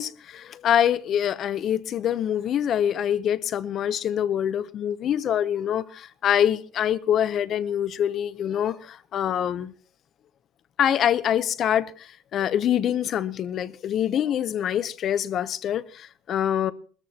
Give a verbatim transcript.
I, yeah, I it's either movies. I I get submerged in the world of movies, or you know, I I go ahead and usually you know um I I, I start uh, reading something. Like reading is my stress buster. Uh,